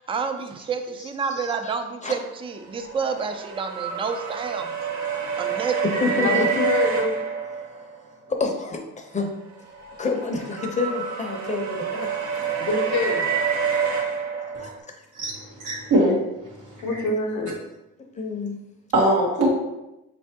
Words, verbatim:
I don't be checking shit. Not that I don't be checking shit. This clubhouse shit don't make no sound or nothing. Come on, what you heard? Oh.